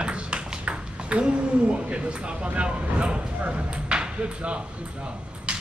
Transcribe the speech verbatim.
Ooh, okay, let's stop on that one. That was perfect. Good job, good job.